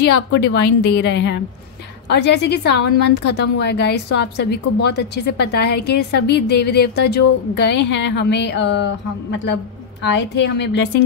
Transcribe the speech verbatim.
आपको डिवाइन दे रहे हैं। और जैसे कि सावन मंथ खत्म हुआ है गाइस, तो आप सभी को बहुत अच्छे से पता है कि सभी देवी देवता जो गए हैं हमें आ, हम मतलब आए थे हमें ब्लेसिंग